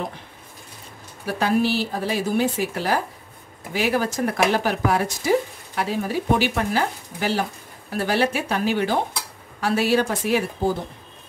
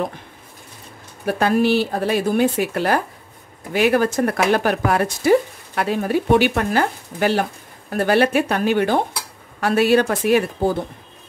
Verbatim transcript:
இந்த தண்ணி அதெல்லாம் எதுவுமே சேர்க்கலை. வேக வச்சு அந்த கடலைப்பருப்பு அரைச்சிட்டு அதே மாதிரி பொடி பண்ண வெல்லம், அந்த வெல்லத்திலே தண்ணி விடும், அந்த ஈரப்பசையே இதுக்கு போதும்.